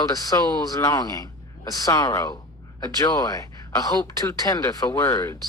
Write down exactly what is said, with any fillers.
a soul's longing, a sorrow, a joy, a hope too tender for words.